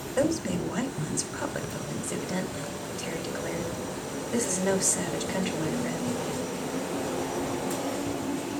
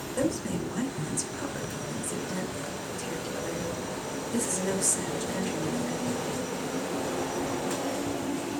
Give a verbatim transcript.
Those big white ones are copper coins, evidently, Terry declared. This is no savage country like that.